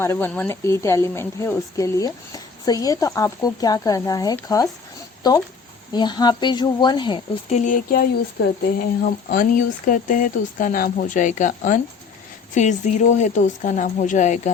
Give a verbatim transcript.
हमारे one one eight element है उसके लिए सही है। तो आपको क्या करना है खास, तो यहाँ पे जो वन है उसके लिए क्या यूज़ करते हैं हम, अन यूज़ करते हैं तो उसका नाम हो जाएगा अन। फिर ज़ीरो है तो उसका नाम हो जाएगा